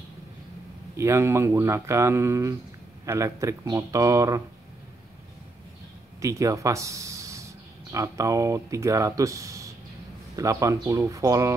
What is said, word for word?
yang menggunakan elektrik motor tiga fase atau tiga ratus delapan puluh volt